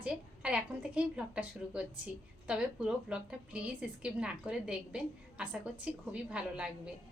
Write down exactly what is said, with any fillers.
আছে আর এখন থেকেই ব্লগটা শুরু করছি। তবে পুরো ব্লগটা প্লিজ স্কিপ না করে দেখবেন, আশা করছি খুবই ভালো লাগবে।